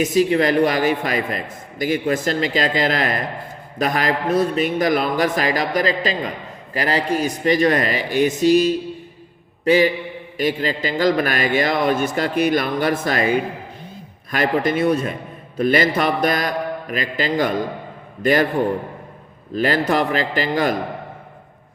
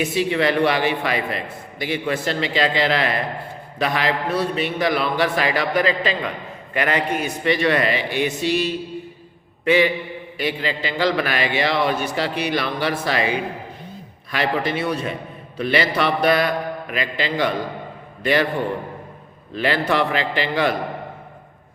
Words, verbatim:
इसी की वैल्यू आ गई फाइव एक्स। देखिए क्वेश्चन में क्या कह रहा है, the hypotenuse being the longer side of the rectangle. कह रहा है कि इस पे जो है ए सी पे एक रेक्टेंगल बनाया गया और जिसका कि लॉन्गर साइड हाइपोटेन्यूज है, तो length of the rectangle, therefore length of rectangle